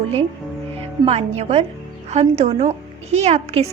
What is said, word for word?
बोले, मान्यवर, हम दोनों ही आपके